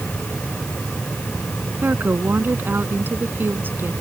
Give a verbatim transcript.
Parker wandered out into the fields again.